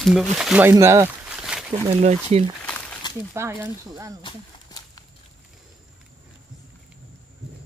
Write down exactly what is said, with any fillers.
No, no hay nada que me lo achile. Sin paja, yo ando sudando. ¿Sí?